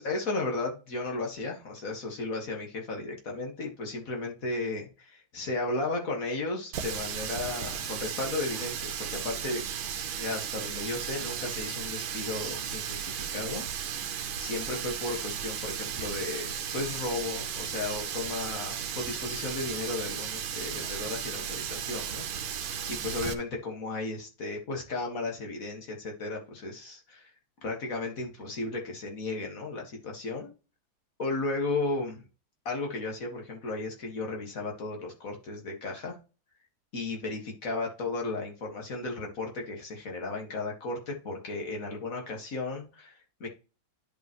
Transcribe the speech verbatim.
Eso la verdad yo no lo hacía, o sea, eso sí lo hacía mi jefa directamente y pues simplemente se hablaba con ellos de manera, con respaldo de evidencias, porque aparte, ya hasta donde yo sé, nunca se hizo un despido injustificado, siempre fue por cuestión, por ejemplo, de, pues robo, o sea, o toma, por disposición de dinero de algún este, vendedor sin autorización, ¿no? Y pues obviamente como hay este, pues cámaras, evidencia, etcétera, pues es prácticamente imposible que se niegue, ¿no? La situación. O luego, algo que yo hacía, por ejemplo, ahí es que yo revisaba todos los cortes de caja y verificaba toda la información del reporte que se generaba en cada corte, porque en alguna ocasión me